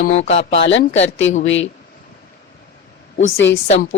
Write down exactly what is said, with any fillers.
नियमों का पालन करते हुए उसे संपूर्ण